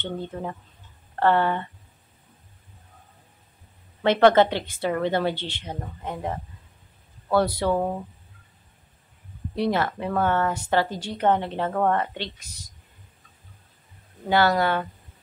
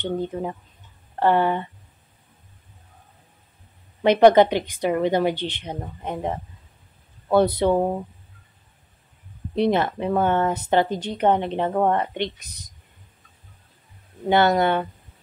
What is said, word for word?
dito na uh, may pagka-trickster with a magician, no? And uh, also, yun nga, may mga strategy ka na ginagawa, tricks ng uh,